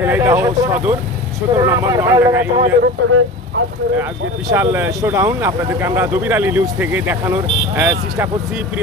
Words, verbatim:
ঝিনাইদহ সদর সতেরো নম্বর নলডাঙ্গা ইউনিয়ন আজকে বিশাল শোডাউন আপনাদেরকে আমরা দবির আলী নিউজ থেকে দেখানোর চেষ্টা করছি।